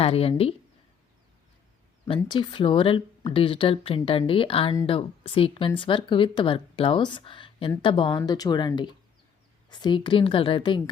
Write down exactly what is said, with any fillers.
శారీ అండి. మంచి floral digital print అండి and sequence work with work blouse. ఎంత బాగుందో చూడండి. సీ గ్రీన్ కలర్ అయితే ఇంకా